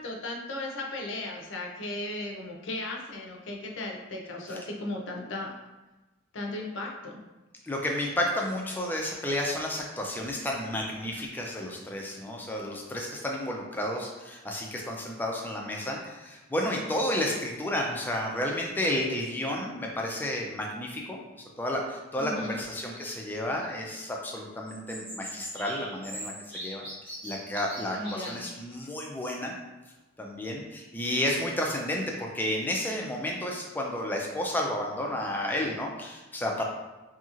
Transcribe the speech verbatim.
impactó tanto esa pelea? O sea, ¿qué, como, qué hacen o qué, qué te, te causó así como tanta, tanto impacto? Lo que me impacta mucho de esa pelea son las actuaciones tan magníficas de los tres, ¿no? O sea, de los tres que están involucrados, así que están sentados en la mesa. Bueno, y todo, y la escritura, o sea, realmente el, el guión me parece magnífico, o sea, toda la, toda la Ujú. conversación que se lleva es absolutamente magistral, la manera en la que se lleva, la, ca- la actuación Mira, es muy buena también, y es muy trascendente, porque en ese momento es cuando la esposa lo abandona a él, ¿no? O sea,